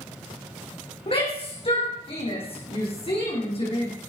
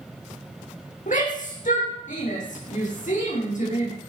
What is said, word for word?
Mister Venus, you seem to be